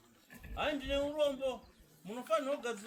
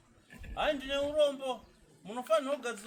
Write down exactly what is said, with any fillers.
andi ne urombo munofana nogaza